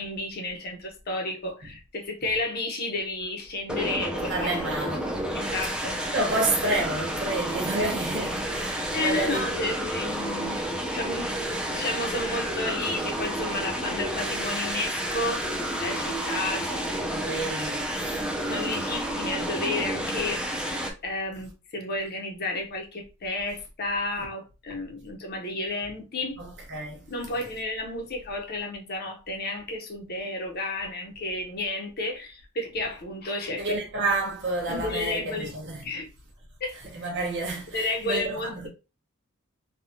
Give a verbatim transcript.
in bici nel centro storico, se, se ti hai la bici devi scendere con la mano. È un po' estremo, non credi? Eh no, diciamo, diciamo sono molto lì, che poi insomma la fantastica con l'UNESCO, la città, non legittimi a dovere anche ehm, se vuoi organizzare qualche festa, ehm, insomma degli eventi, okay. Non puoi tenere la musica oltre la mezzanotte, neanche su deroga, neanche niente, perché appunto c'è il Trump dall'America, e magari le regole molto